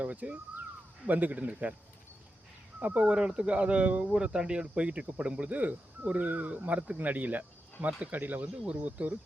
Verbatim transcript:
வச்சு வந்துக்கிட்டு இருந்திருக்கார். அப்போ ஒரு இடத்துக்கு அதை ஊரை தாண்டி போய்கிட்டு இருக்கப்படும் பொழுது ஒரு மரத்துக்கு நடியில் மரத்துக்கு அடியில் வந்து ஒரு ஒருத்தர்